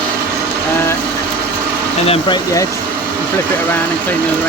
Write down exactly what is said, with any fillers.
uh, and then break the eggs and flip it around and clean the other end.